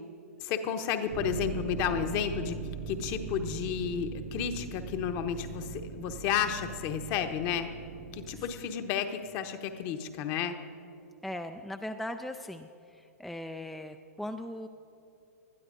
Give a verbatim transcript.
Você consegue, por exemplo, me dar um exemplo de que, que tipo de crítica que normalmente você, você acha que você recebe, né? Que tipo de feedback que você acha que é crítica, né? É, na verdade é assim, é, quando